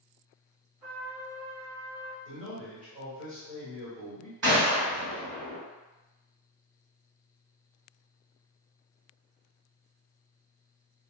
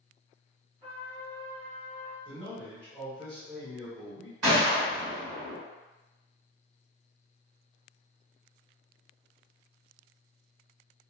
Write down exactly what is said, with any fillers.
The knowledge of this amiable weakness